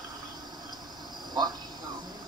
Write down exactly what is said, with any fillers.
Watch two.